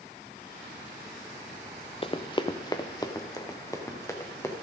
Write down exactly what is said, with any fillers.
(no speech)